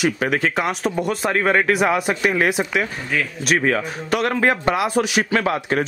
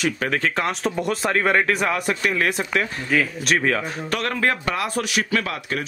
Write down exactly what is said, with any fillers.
Ship पे देखिए कांच तो बहुत सारी वेराइटीज आ सकते हैं, ले सकते हैं जी जी भैया। तो अगर हम भैया ब्रास और शिप में बात करें,